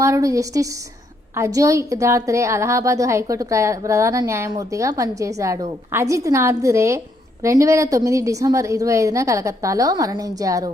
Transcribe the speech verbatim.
కుమారుడు justice Ajoy దాత్రే Allahabad high court ప్రధాన న్యాయమూర్తిగా పనిచేశాడు. అజిత్ నార్ద్ రే రెండు వేల తొమ్మిది డిసెంబర్ ఇరవై ఐదున కలకత్తాలో మరణించారు.